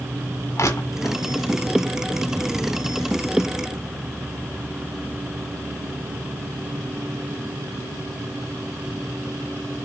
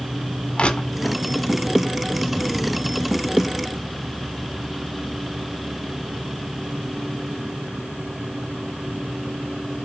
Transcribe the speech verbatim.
(no speech)